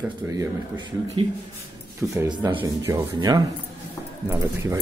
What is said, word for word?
Gratulujemy posiłki. Tutaj jest narzędziownia. Nawet chyba